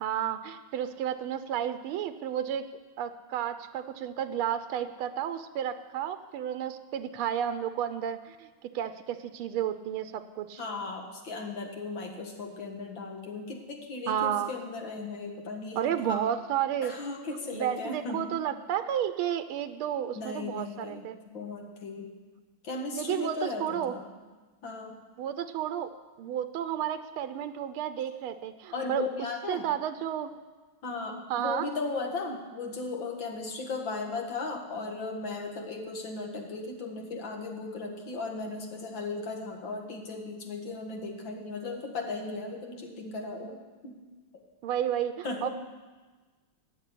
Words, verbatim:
हाँ, फिर उसके बाद तुमने स्लाइस दी, फिर वो जो एक अ, कांच का कुछ उनका ग्लास टाइप का था उस पे रखा, फिर उन्होंने उस पे दिखाया हम लोग को अंदर कि कैसी कैसी चीजें होती है सब कुछ। हाँ, उसके अंदर के वो माइक्रोस्कोप के अंदर डाल के वो कितने कीड़े थे उसके हाँ, अंदर आए हैं, पता नहीं ये अरे खा बहुत सारे। खा कैसे लग वैसे गया। देखो तो लगता है कहीं कि एक दो, उसमें तो नहीं बहुत नहीं सारे नहीं, थे। बहुत थी। केमिस्ट्री लेकिन में वो तो तो रहता छोड़ो, था। हाँ। वो तो छोड़ो, वो तो हमारा एक्सपेरिमेंट हो गया, देख रहे थे। और पर वो याद है। उससे ज्यादा जो, हाँ, वो भी तो हाँ हुआ था। वो जो केमिस्ट्री का वाइवा था, और मैं मतलब एक क्वेश्चन अटक गई थी, तुमने फिर आगे बुक रखी और मैंने उसमें से हल्का झांका और टीचर बीच में थी, उन्होंने देखा ही नहीं, मतलब उनको पता ही नहीं लगा कि तुम चीटिंग करा रहे हो। वही वही। और